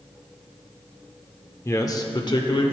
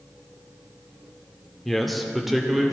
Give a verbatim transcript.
Yes, particularly